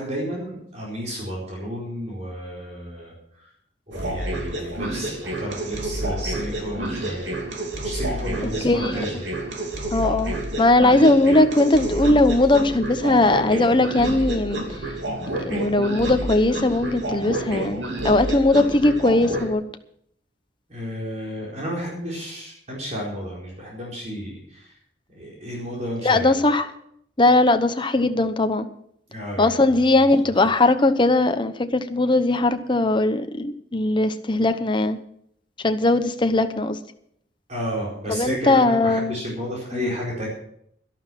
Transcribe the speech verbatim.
دايمًا قميص وبنطلون و وف يعني لبس وكده س سيليكون مش سيليكون قصدي أوكي. سيليكون. آه، آه. ما أنا اللي عايزة أقوله لك وأنت بتقول لو الموضة مش هالبسها، عايزة أقول لك يعني م إنه لو الموضة كويسة ممكن تلبسها يعني، أوقات الموضة بتيجي كويسة برضه. آآ أنا ما باحبش أمشي على الموضة، مش باحب أمشي إيه الموضة وأمشي لأ ده عليها. صح. لا، لا، لأ ده صح جدًا طبعًا. آه أصلًا يعني دي يعني بتبقى حركة كده، فكرة الموضة دي حركة ل لاستهلاكنا يعني، عشان تزوّد استهلاكنا قصدي. آه، طَب بس هي أنت كمان ما باحبش الموضة في أي إمم. حاجة تانية.